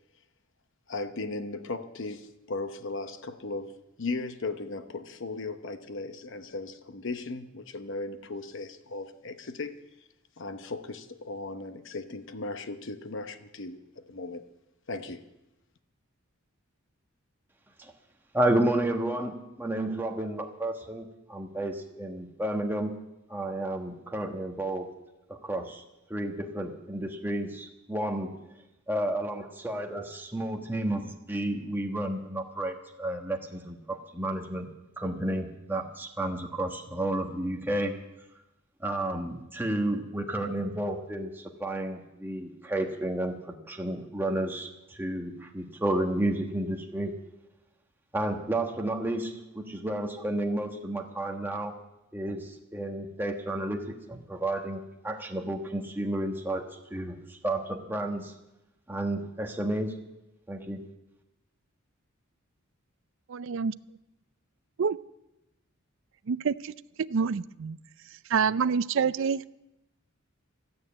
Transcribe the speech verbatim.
I've been in the property world for the last couple of years, building a portfolio of buy-to-lets and service accommodation, which I'm now in the process of exiting, and focused on an exciting commercial to commercial deal at the moment. Thank you. Hi, good morning everyone. My name is Robin McPherson. I'm based in Birmingham. I am currently involved across three different industries. One, uh, alongside a small team of three, we run and operate a lettings and property management company that spans across the whole of the U K. Um, two, we're currently involved in supplying the catering and production runners to the touring music industry. And last but not least, which is where I'm spending most of my time now, is in data analytics and providing actionable consumer insights to startup brands and S M Es. Thank you. Morning, I'm good, good, good morning. Uh, my name is Jodie.